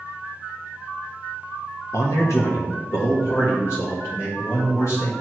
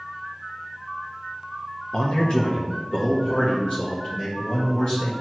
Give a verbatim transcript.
On their joining, the whole party resolved to make one more stand.